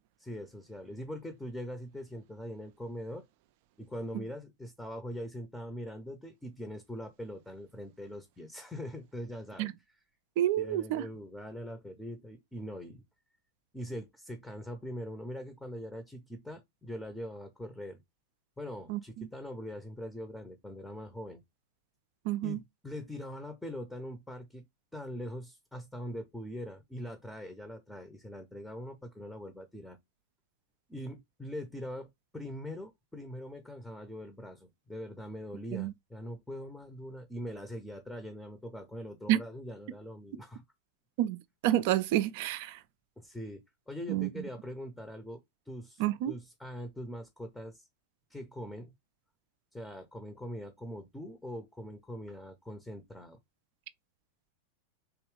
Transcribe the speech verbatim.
Sí, es sociable. Sí, porque tú llegas y te sientas ahí en el comedor y cuando miras, está abajo ya ahí sentado mirándote y tienes tú la pelota en el frente de los pies. Entonces ya sabes, Qué tiene que linda. jugarle a la perrita y, y no, y, y se, se cansa primero uno. Mira que cuando ella era chiquita, yo la llevaba a correr. Bueno, Ujú, chiquita no, porque ya siempre ha sido grande, cuando era más joven. ujú. Y le tiraba la pelota en un parque tan lejos hasta donde pudiera y la trae, ella la trae y se la entrega a uno para que uno la vuelva a tirar. Y le tiraba, primero, primero me cansaba yo del brazo, de verdad me dolía, Ok. ya no puedo más, Luna, y me la seguía trayendo, ya me tocaba con el otro brazo y ya no era lo mismo. Tanto así. Sí, oye, yo te quería Ujú, preguntar algo, tus, ujú. tus, ah, tus mascotas, ¿qué comen? O sea, ¿comen comida como tú o comen comida concentrado?